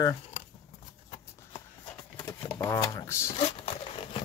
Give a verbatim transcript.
Get the box.